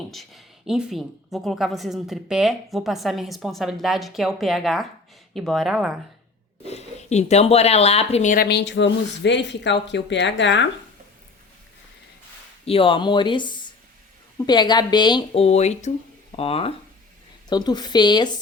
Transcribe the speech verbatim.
Enfim, vou colocar vocês no tripé, vou passar minha responsabilidade, que é o pH, e bora lá. Então, bora lá. Primeiramente, vamos verificar o que é o pH. E, ó, amores, um pH bem oito, ó. Então, tu fez